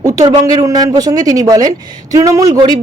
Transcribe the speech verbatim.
উত্তরবঙ্গের উন্নয়ন প্রসঙ্গে তিনি বলেন, তৃণমূল গরিব